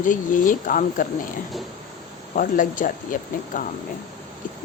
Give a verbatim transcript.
मुझे ये ये काम करने हैं और लग जाती है अपने काम में।